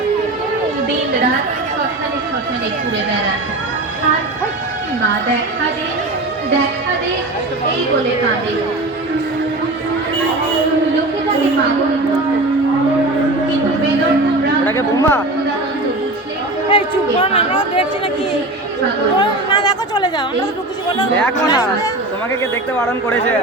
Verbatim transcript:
দিন রাত শ্মশানে শ্মশানে ঘুরে বেড়ান, আর মা দেখা দে দেখা দে এই বলে কাঁদে। লোকে তাকে পাগল বলে, কিন্তু বেদর্ভ ব্রাহ্মণ বুঝলে এই চুপ করো না, আমরা দেখছি নাকি না দেখো চলে যাও, আমরা তো কিছু বললাম দেখো না, তোমাকে কে দেখতে বারণ করেছে?